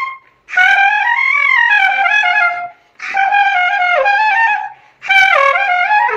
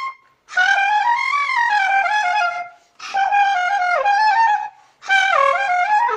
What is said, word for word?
(no speech)